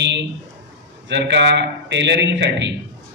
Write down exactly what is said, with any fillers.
जर का टेलरिंगसाठी